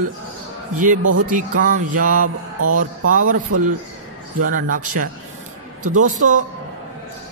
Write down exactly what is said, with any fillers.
ये बहुत ही कामयाब और पावरफुल जो है ना नक्श है। तो दोस्तों